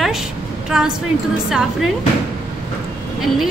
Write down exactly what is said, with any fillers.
brush, transfer into the saffron and leave